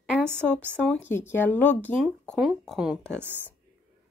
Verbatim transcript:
essa opção aqui, que é login com contas.